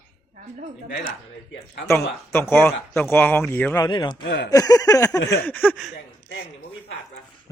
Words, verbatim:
ไหนล่ะต้องต้องคอต้องคอห้องดีของเราด้วยเนาะแจ้งแจ้งอย่างว่ามีผาดปะ